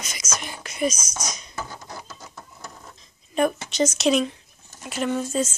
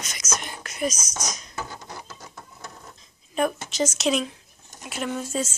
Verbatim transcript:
Fix my quest. Nope, just kidding. I gotta move this